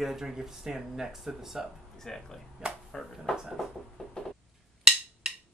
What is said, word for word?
get a drink, you have to stand next to the sub. Exactly. Yeah, perfect. That makes sense.